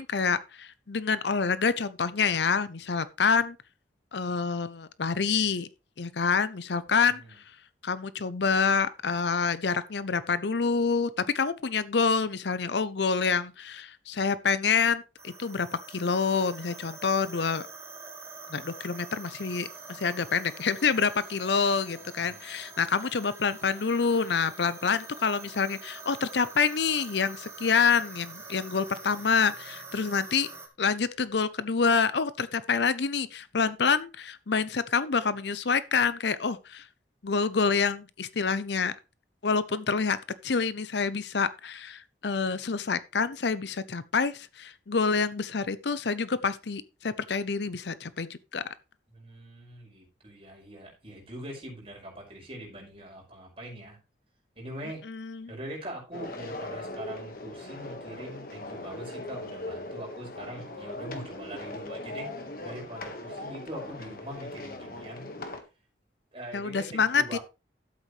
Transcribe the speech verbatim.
kayak dengan olahraga contohnya ya, misalkan uh, lari, ya kan? Misalkan hmm. kamu coba uh, jaraknya berapa dulu, tapi kamu punya goal, misalnya, oh goal yang saya pengen itu berapa kilo, misalnya contoh dua nggak dua kilometer masih masih agak pendek ya, berapa kilo gitu kan. Nah kamu coba pelan-pelan dulu. Nah pelan-pelan tuh kalau misalnya oh tercapai nih yang sekian, yang yang goal pertama, terus nanti lanjut ke goal kedua, oh tercapai lagi nih, pelan-pelan mindset kamu bakal menyesuaikan kayak oh goal-goal yang istilahnya walaupun terlihat kecil ini saya bisa uh, selesaikan, saya bisa capai. Goal yang besar itu saya juga pasti, saya percaya diri bisa capai juga. Hmm, gitu ya, iya, iya juga sih benar Kak Patricia dibanding gak ngapa-ngapain ya. Anyway, mm-hmm. yaudah deh Kak, aku daripada sekarang pusing mikirin, thank you banget sih Kak udah bantu aku sekarang. Ya udah mau coba lari dulu aja deh daripada pusing itu aku di rumah mikirin ginian. Uh, ya udah semangat ya.